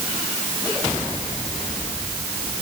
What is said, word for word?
(no speech)